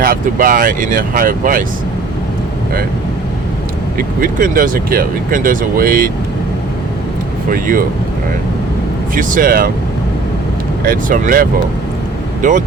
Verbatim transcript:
have to buy in a higher price, right? Bitcoin doesn't care. Bitcoin doesn't wait for you, right? If you sell at some level, don't